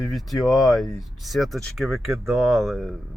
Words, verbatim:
ві ті ай, сіточки викидали,